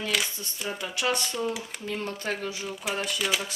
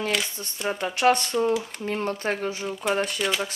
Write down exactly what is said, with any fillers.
Nie jest to strata czasu, mimo tego, że układa się ją tak